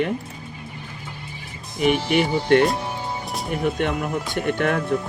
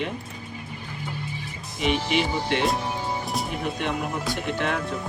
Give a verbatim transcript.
এই এই হতে এই হতে আমরা হচ্ছে এটা যোগ